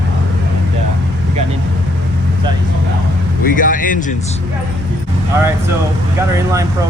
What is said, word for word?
And uh, we got an engine. We got engines. All right, so we got our inline pro